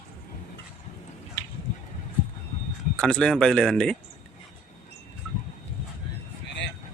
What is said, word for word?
Consultation price లేదండి.